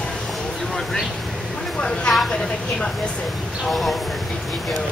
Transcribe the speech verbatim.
You want a drink? I wonder what would happen if it came up missing. Oh, he'd go.